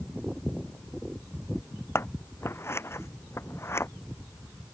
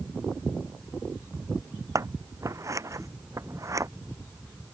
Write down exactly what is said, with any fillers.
(no speech)